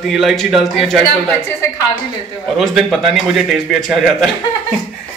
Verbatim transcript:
इलायची डालती है, जायफल अच्छे से खा भी लेते हैं और उस दिन पता नहीं मुझे टेस्ट भी अच्छा आ जाता है।